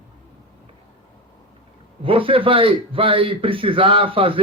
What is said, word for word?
Você vai, vai precisar fazer